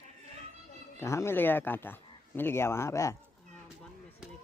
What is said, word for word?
कहाँ मिल गया कांटा? मिल गया वहाँ पे।